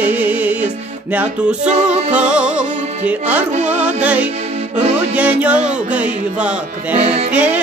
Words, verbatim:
Metų sukaupti aruodai, rudenio gaiva kvepė.